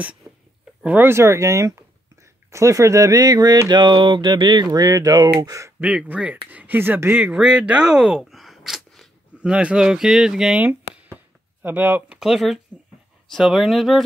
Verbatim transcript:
Rose Art game. Clifford the big red dog, the big red dog, big red. He's a big red dog. Nice little kids game about Clifford celebrating his birthday.